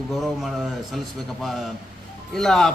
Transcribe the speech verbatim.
ಗೌರವ ಮಾಡ ಸಲ್ಲಿಸ್ಬೇಕಪ್ಪ ಇಲ್ಲ